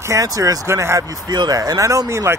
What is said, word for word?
Cancer is gonna have you feel that. And I don't mean like